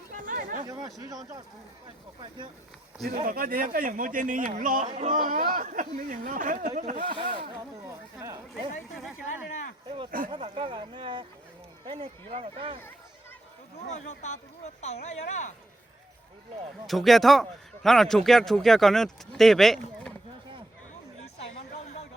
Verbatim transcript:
Chứ tôi có gì cáiอย่างmua trên nàyอย่างlo lo nóอย่างlo đấy tôi sẽ lại đây nè đây một tảng các bạn các bạn cái này kỹ lắm các tôi nói cho ta tôi tàu này vậy đó chủ kia thọ nó là chủ kia chủ kia còn nó tê bế